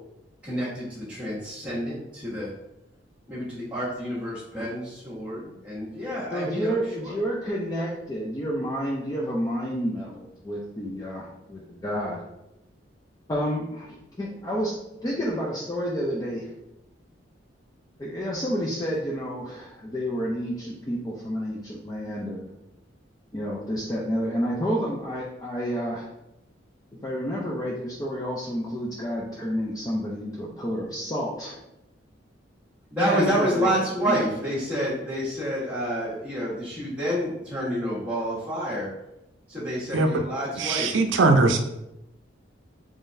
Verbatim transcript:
connected to the transcendent, to the maybe to the arc the universe bends toward, and yeah, well, I mean, you're, if you're connected, your mind, you have a mind meld with the uh, with God. Um, I was thinking about a story the other day. You know, somebody said, you know, they were an ancient people from an ancient land, and you know this, that, and the other. And I told them, I, I, uh, if I remember right, their story also includes God turning somebody into a pillar of salt. That was that was Lot's wife. They said they said uh, you know she then turned into a ball of fire. So they said yeah, Lot's wife. She turned her.